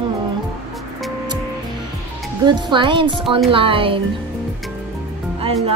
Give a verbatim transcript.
Good finds online. I love